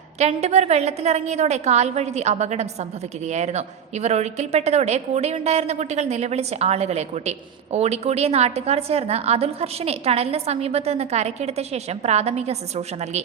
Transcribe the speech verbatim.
രണ്ടുപേർ വെള്ളത്തിലിറങ്ങിയതോടെ കാൽവഴുതി അപകടം സംഭവിക്കുകയായിരുന്നു. ഇവർ ഒഴുക്കിൽപ്പെട്ടതോടെ കൂടെയുണ്ടായിരുന്ന കുട്ടികൾ നിലവിളിച്ച് ആളുകളെ കൂട്ടി. ഓടിക്കൂടിയ നാട്ടുകാർ ചേർന്ന് അതുൽ ഹർഷിനെ ടണലിന് സമീപത്ത് നിന്ന് കരക്കെടുത്ത ശേഷം പ്രാഥമിക ശുശ്രൂഷ നൽകി.